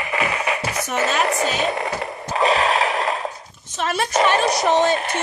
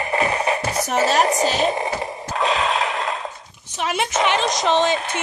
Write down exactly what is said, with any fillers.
So that's it. So I'm gonna try to show it to you.